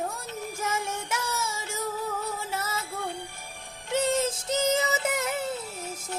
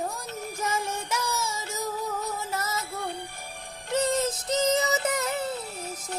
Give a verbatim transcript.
জলে দারুণ আগুন বৃষ্টিও দেয়